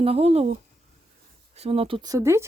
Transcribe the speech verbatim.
на голову. Ось вона тут сидить.